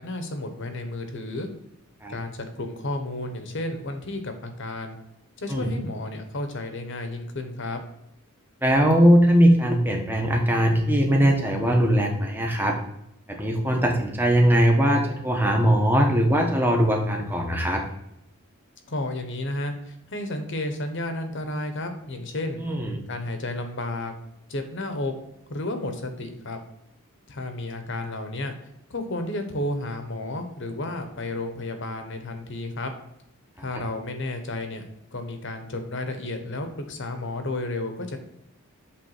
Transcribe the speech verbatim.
หน้าสมุดไว้ในมือถือการจัดกลุ่มข้อมูลอย่างเช่นวันที่กับอาการจะช่วยให้หมอเนี่ยเข้าใจได้ง่ายยิ่งขึ้นครับ แล้วถ้ามีการเปลี่ยนแปลงอาการที่ไม่แน่ใจว่ารุนแรงไหมอะครับแบบนี้ควรตัดสินใจยังไงว่าจะโทรหาหมอหรือว่าจะรอดูอาการก่อนนะครับก็อย่างนี้นะฮะให้สังเกตสัญญาณอันตรายครับอย่างเช่นอืมการหายใจลำบากเจ็บหน้าอกหรือว่าหมดสติครับถ้ามีอาการเหล่าเนี้ยก็ควรที่จะโทรหาหมอหรือว่าไปโรงพยาบาลในทันทีครับถ้าเราไม่แน่ใจเนี่ยก็มีการจดรายละเอียดแล้วปรึกษาหมอโดยเร็วก็จะ